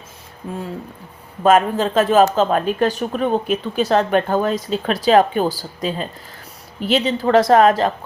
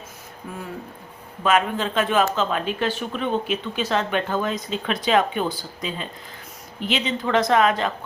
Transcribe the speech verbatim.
बारहवें घर का जो आपका मालिक है शुक्र, वो केतु के साथ बैठा हुआ है, इसलिए खर्चे आपके हो सकते हैं। ये दिन थोड़ा सा आज आप